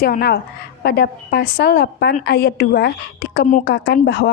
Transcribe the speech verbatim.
konstitusional. Pada pasal delapan ayat dua dikemukakan bahwa